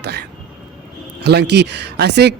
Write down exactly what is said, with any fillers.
है। हालांकि ऐसे